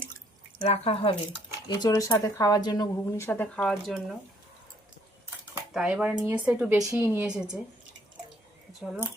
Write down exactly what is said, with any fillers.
রাখা হবে এঁচোড়ের সাথে খাওয়ার জন্য, ঘুগনির সাথে খাওয়ার জন্য। তাই এবারে নিয়ে এসে একটু বেশিই নিয়ে এসেছে। চলো